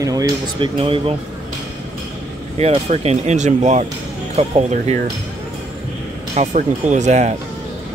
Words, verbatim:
No evil, speak no evil. You got a freaking engine block cup holder here. How freaking cool is that?